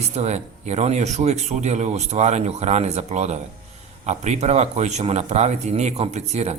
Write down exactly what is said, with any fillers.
listove jer oni još uvijek sudjeluju u stvaranju hrane za plodove, a pripravak koji ćemo napraviti nije kompliciran,